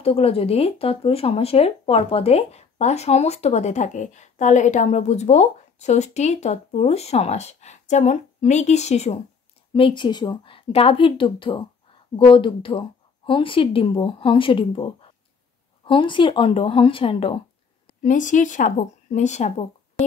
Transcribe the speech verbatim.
শব্দগুলো যদি তৎপুরুষ সমাসের পরপদে বা সমস্ত পদে থাকে তাহলে এটা আমরা বুঝবো ষষ্ঠী তৎপুরুষ সমাস। যেমন মৃগীর শিশু, মৃগ শিশু, গাভীর দুগ্ধ, গোদুগ্ধ, হংসীর ডিম্ব, হংসডিম্ব, হংসীর অণ্ড, হংসাণ্ড, মেষীর শাবক, মেষ শাবক,